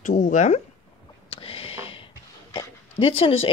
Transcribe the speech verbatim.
toeren. Dit zijn dus